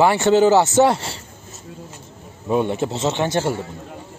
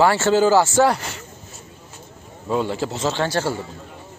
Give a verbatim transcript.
Bankga beraverasiz-a? Bo'ldi aka, bozor qancha qildi buni?